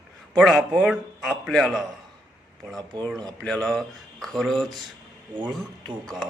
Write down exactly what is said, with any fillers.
पण आपण आपल्याला पण आपण आपल्याला खरंच ओळखतो का?